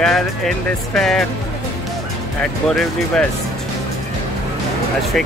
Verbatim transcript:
We are in this fair at Borivali West.